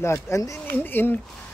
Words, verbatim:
lahat. And in, in, in